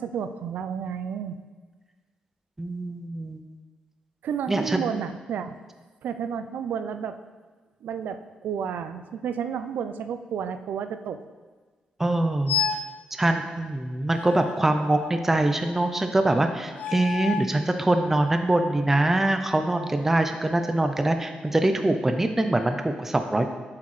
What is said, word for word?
สะดวกของเราไงอืมคือนอนข้างเนี่ยฉันบนอะเผื่อเผื่อจะนอนข้างบนแล้วแบบมันแบบกลัวคือฉันนอนข้างบนฉันก็กลัวนะกลัวว่าจะตกเออฉันอืมมันก็แบบความงกในใจฉันเนาะฉันก็แบบว่าเอ๊ะหรือฉันจะทนนอนด้านบนดีนะเขานอนกันได้ฉันก็น่าจะนอนกันได้มันจะได้ถูกกว่านิดนึงเหมือนมันถูกกว่าสองร้อย